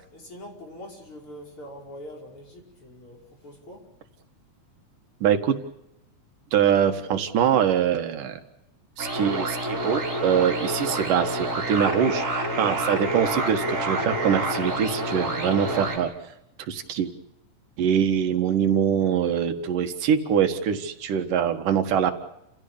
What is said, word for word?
Et sinon, pour moi, si je veux faire un voyage en Égypte, tu me proposes quoi? Bah écoute, euh, franchement, euh, ce qui, ce qui est beau euh, ici, c'est bah, c'est côté mer Rouge. Enfin, ça dépend aussi de ce que tu veux faire comme activité. Si tu veux vraiment faire euh, tout ce qui est monument euh, touristique, ou est-ce que si tu veux faire- vraiment faire la